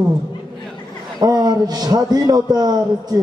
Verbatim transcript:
আর স্বাধীনতার